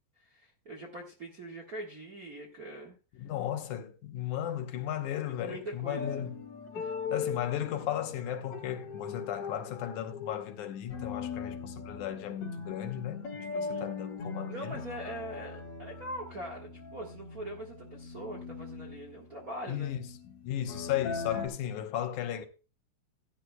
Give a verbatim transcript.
Eu já participei de cirurgia cardíaca, Nossa, mano, que maneiro, velho. muita Que coisa. maneiro. Assim, maneiro que eu falo assim, né? Porque você tá, claro que você tá lidando com uma vida ali, então eu acho que a responsabilidade é muito grande, né? De você estar Uhum. lidando com uma Não, mas vida. é, é, é legal, cara. Tipo, pô, se não for eu, vai ser outra pessoa que tá fazendo ali. É um trabalho, né? Isso, isso, isso aí. Só que assim, eu falo que é legal